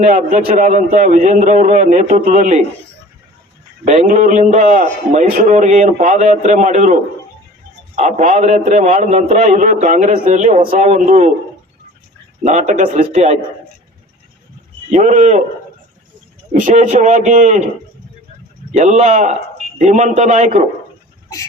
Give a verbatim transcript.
ಅಧ್ಯಕ್ಷರಾದಂಥ ವಿಜೇಂದ್ರ ಅವರ ನೇತೃತ್ವದಲ್ಲಿ ಬೆಂಗಳೂರಿನಿಂದ ಮೈಸೂರವರೆಗೆ ಏನು ಪಾದಯಾತ್ರೆ ಮಾಡಿದ್ರು, ಆ ಪಾದಯಾತ್ರೆ ಮಾಡಿದ ನಂತರ ಇದು ಕಾಂಗ್ರೆಸ್ನಲ್ಲಿ ಹೊಸ ಒಂದು ನಾಟಕ ಸೃಷ್ಟಿ ಆಯ್ತು. ಇವರು ವಿಶೇಷವಾಗಿ ಎಲ್ಲ ಧೀಮಂತ ನಾಯಕರು